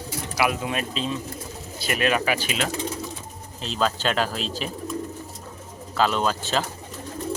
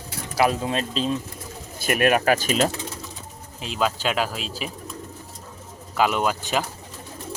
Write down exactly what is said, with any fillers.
কালদমের ডিম ছেলে রাখা ছিল, এই বাচ্চাটা হয়েছে কালো বাচ্চা।